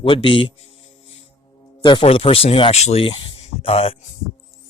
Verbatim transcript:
would be, therefore, the person who actually uh,